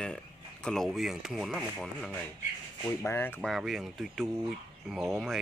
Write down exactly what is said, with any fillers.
cái lỗ viền thung nguồn lắm một hòn là ngày coi ba cái ba viền tui tui mổ mày